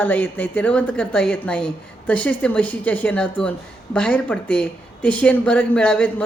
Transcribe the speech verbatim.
येत नाही, ते रवंत करता येत नाही, तसेच ते म्हशीच्या शेणातून बाहेर पडते. ते शेण बरग मिळावेत